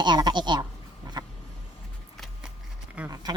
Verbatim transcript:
แอล แล้วก็ เอ็กซ์ แอล นะครับ